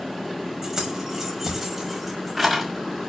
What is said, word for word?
(no speech)